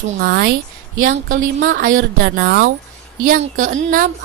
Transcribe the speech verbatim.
sungai, yang kelima air danau, yang keenam